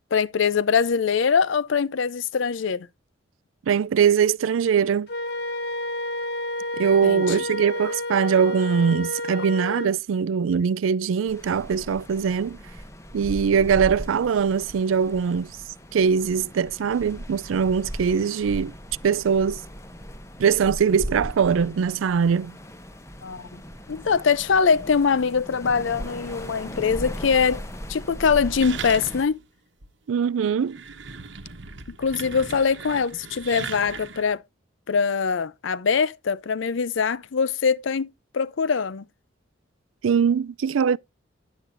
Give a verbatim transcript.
Para empresa brasileira ou para empresa estrangeira? Para empresa estrangeira. Eu, eu Entendi. cheguei a participar de alguns webinars, assim, do, no LinkedIn e tal, o pessoal fazendo, e a galera falando, assim, de alguns cases, de- sabe? Mostrando alguns cases de, de pessoas prestando serviço para fora nessa área. Então, até te falei que tem uma amiga trabalhando em uma empresa que é tipo aquela Gympass, né? Uhum. Inclusive, eu falei com ela que se tiver vaga para para aberta, para me avisar que você está procurando. Sim. O que que ela